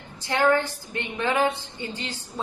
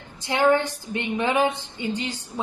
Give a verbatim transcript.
terrorists being murdered in these